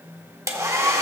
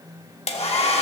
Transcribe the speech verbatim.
(no speech)